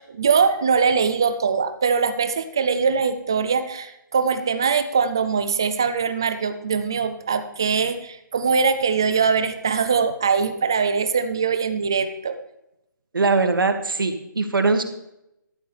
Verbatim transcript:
Yo no la he leído toda, pero las veces que he leído las historias, como el tema de cuando Moisés abrió el mar, yo, Dios mío, ¿a qué, cómo hubiera querido yo haber estado ahí para ver eso en vivo y en directo? La verdad, sí. Y fueron